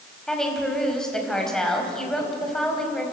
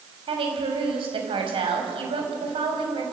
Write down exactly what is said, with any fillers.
Having perused the cartel, he wrote the following reply.